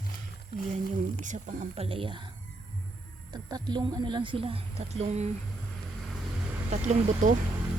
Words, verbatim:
Ayan yung isa pang ampalaya. Tatlong ano lang sila, tatlong tatlong buto.